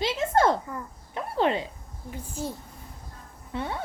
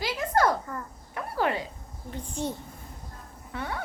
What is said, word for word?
পেয়ে গেছো? হ্যাঁ। কেমন করে? বেশি। হ্যাঁ।